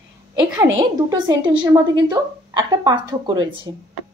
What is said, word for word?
এখানে দুটো সেন্টেন্সের মধ্যে কিন্তু একটা পার্থক্য রয়েছে।